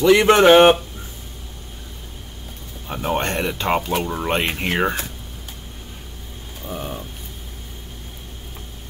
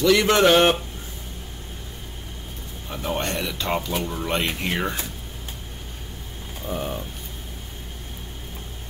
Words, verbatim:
Sleeve it up. I know I had a top loader laying here. Um,